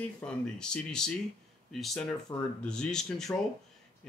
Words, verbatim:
from the C D C, the Center for Disease Control.